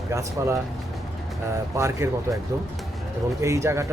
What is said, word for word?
গাছপালা পার্কের মতো একদম। এবং এই জায়গাটা